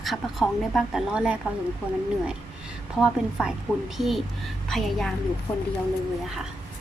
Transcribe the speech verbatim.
คับประคองได้บ้างแต่ล่อแรกพอสมควรมันเหนื่อยเพราะว่าเป็นฝ่ายคุณที่พยายามอยู่คนเดียวเลยอะค่ะ